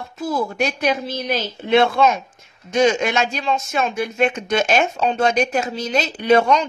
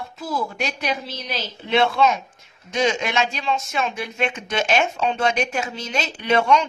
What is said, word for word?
Pour déterminer le rang de euh, la dimension de vecteur de f, on doit déterminer le rang